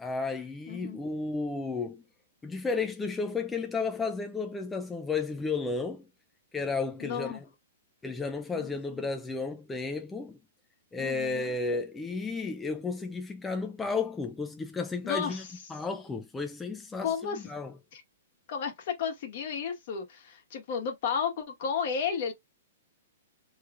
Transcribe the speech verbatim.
Aí Uhum. o, o diferente do show foi que ele estava fazendo uma apresentação voz e violão, que era algo que ele já não, No. ele já não fazia no Brasil há um tempo. Uhum. É, e eu consegui ficar no palco, consegui ficar sentadinho no palco. Nossa! Foi Como, as- sensacional. como é que você conseguiu isso? Tipo, no palco com ele?